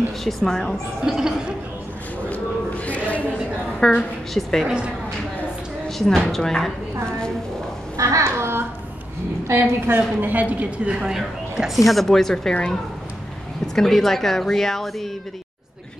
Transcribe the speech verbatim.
She smiles. Her, she's fake. She's not enjoying it. Uh-huh. I have to cut open the head to get to the brain. Yeah, see how the boys are faring. It's going to be like a reality video.